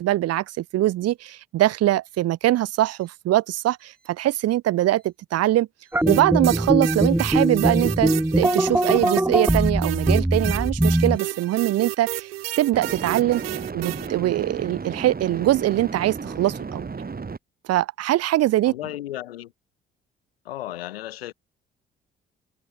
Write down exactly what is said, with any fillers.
بل بالعكس الفلوس دي داخلة في مكانها الصح وفي الوقت الصح، فتحس إن أنت بدأت بتتعلم، وبعد ما تخلّص لو أنت حابب بقى إن أنت ت تشوف أي جزئية تانية أو مجال تاني معاها مش مشكلة، بس المهم إن أنت تبدأ تتعلم وت وال الح الجزء اللي أنت عايز تخلّصه الأول. فهل حاجة زي دي والله يعني آه، يعني أنا شايف